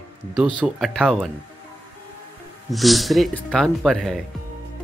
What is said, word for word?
दो सौ अट्ठावन। दूसरे स्थान पर है